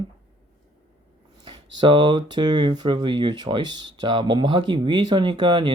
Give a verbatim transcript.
So to improve your choice. 자, 뭐뭐 하기 위해서니까